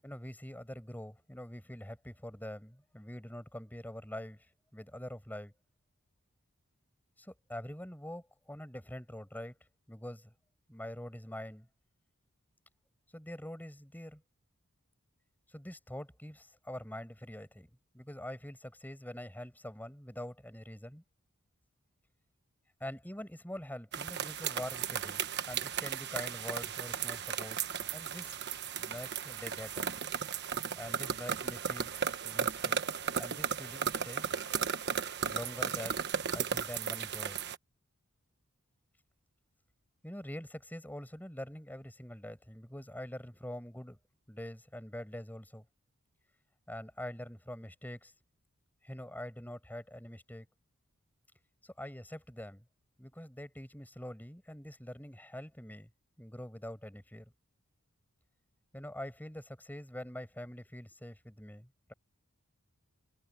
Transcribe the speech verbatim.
you know we see other grow, you know we feel happy for them. We do not compare our life with other of life. So everyone walk on a different road, right? Because my road is mine, so their road is there. So this thought keeps our mind free, I think, because I feel success when I help someone without any reason. And even small help, you know, gives a warm feeling, and it can be kind words or small support, and this makes the day better, and this makes me feel useful, and this feeling stays longer than I think than money joy. You know, real success also, you know, learning every single day, I think, because I learn from good days and bad days also, and I learn from mistakes. You know, I do not had any mistake, so I accept them because they teach me slowly, and this learning help me grow without any fear. You know, I feel the success when my family feels safe with me.